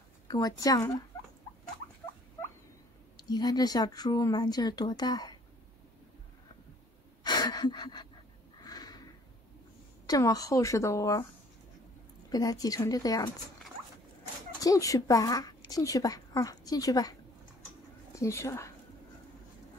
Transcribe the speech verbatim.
给我犟了。你看这小猪蛮劲儿多大，这么厚实的窝，被它挤成这个样子。进去吧，进去吧，啊，进去吧，进去了。